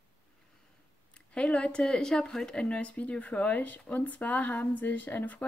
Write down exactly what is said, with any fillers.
Hey Leute, ich habe heute ein neues Video für euch und zwar haben sich eine Freundin